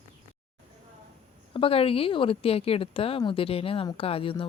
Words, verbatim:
അപ്പോൾ കഴുകി വൃത്തിയാക്കി എടുത്ത മുതിരേനെ നമുക്ക് ആദ്യം ഒന്ന്